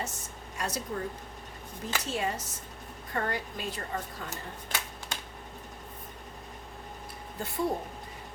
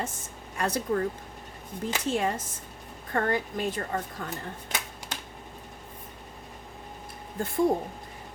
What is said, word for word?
as a group, B T S, current major arcana. The Fool.